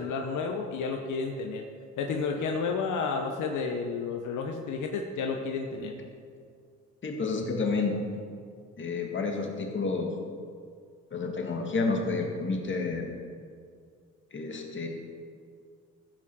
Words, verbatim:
celular nuevo y ya lo quieren tener. La tecnología nueva, no sé, de los relojes inteligentes ya lo quieren tener. Sí, pues es que también eh, varios artículos pues, de tecnología nos permite este,